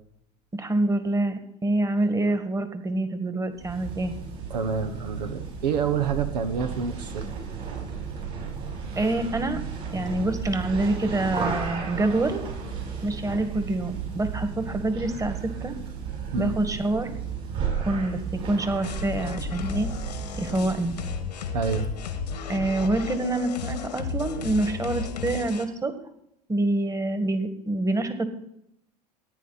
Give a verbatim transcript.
الحمد لله. ايه عامل ايه؟ اخبارك؟ دنيتك دلوقتي عامل ايه؟ تمام الحمد لله. ايه اول حاجة بتعمليها في يومك الصبح؟ ايه انا يعني بص، انا عامله لي كده جدول ماشي عليه كل يوم. بصحى الصبح بدري الساعه ستة، باخد شاور، يكون بس يكون شاور ساقع عشان ايه؟ يفوقني. ايوه. آه وغير كده إن انا سمعت اصلا انه الشاور الساقع ده الصبح بي بي بينشط